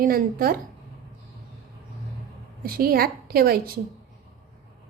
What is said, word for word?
नंतर अशी यात ठेवायची।